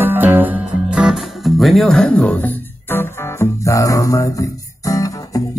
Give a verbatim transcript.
When your hand goes, the aromatic